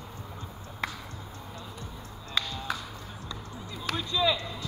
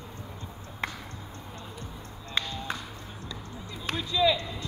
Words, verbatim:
Switch it!